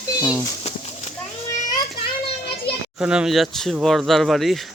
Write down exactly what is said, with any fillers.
এখন আমি যাচ্ছি বড়দার বাড়ি।